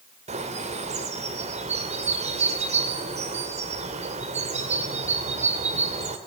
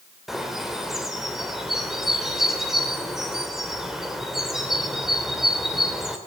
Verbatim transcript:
(no speech)